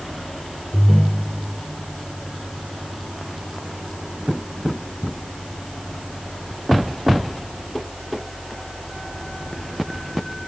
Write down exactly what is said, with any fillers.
(no speech)